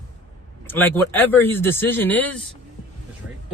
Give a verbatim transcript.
Like, whatever his decision is,